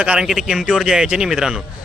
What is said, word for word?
कारण की ते किमतीवर जे यायचे नाही मित्रांनो.